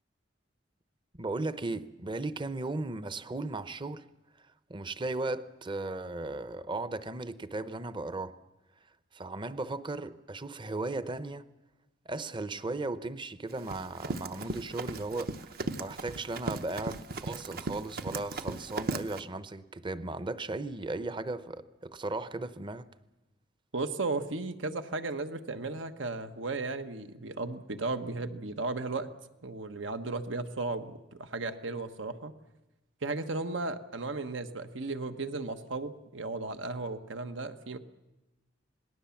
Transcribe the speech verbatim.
بقول لك ايه، بقالي كام يوم مسحول مع الشغل ومش لاقي وقت آه، اقعد اكمل الكتاب اللي انا بقراه. فعمال بفكر اشوف هواية تانية اسهل شوية وتمشي كده مع مع مود الشغل اللي هو ما بحتاجش ان انا ابقى قاعد فاصل خالص ولا خلصان قوي عشان امسك الكتاب. ما عندكش اي اي حاجة في اقتراح كده في دماغك؟ بص، هو في كذا حاجة الناس بتعملها كهواية، يعني بي- بيقض- بيضيعوا بيها بيضيعوا بيها الوقت، واللي بيعدوا الوقت بيها بسرعة وبتبقى حاجة حلوة الصراحة. في حاجات اللي هم أنواع من الناس بقى، في اللي هو بينزل مع أصحابه يقعدوا على القهوة والكلام ده. في